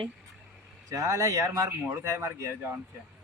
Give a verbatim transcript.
ચાલ યાર, મારે મોડું થાય, મારે ઘેર જવાનું છે.